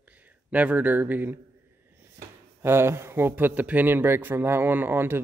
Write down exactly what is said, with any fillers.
Never derbied. Uh, we'll put the pinion brake from that one onto